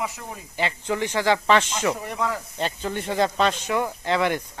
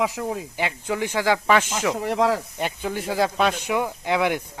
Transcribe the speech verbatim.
পাঁচশো করি একচল্লিশ হাজার পাঁচশো একচল্লিশ হাজার পাঁচশো এভারেজ।